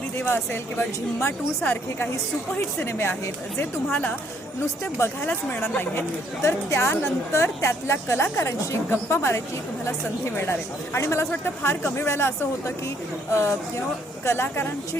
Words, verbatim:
देवा असेल किंवा झिम्मा टू सारखे काही सुपरहिट सिनेमे आहेत जे तुम्हाला नुसते बघायलाच मिळणार नाहीये, तर त्यानंतर त्यातल्या कलाकारांशी गप्पा मारायची तुम्हाला संधी मिळणार आहे. आणि मला असं वाटतं फार कमी वेळेला असं होतं की यु नो कलाकारांची